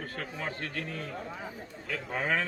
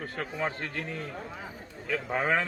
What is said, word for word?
કૃષ્ણકુમારસિંહજીની એક ભાવેણ